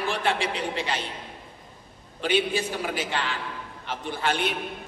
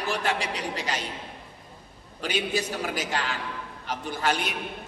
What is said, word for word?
Anggota B P U P K I, Perintis Kemerdekaan Abdul Halim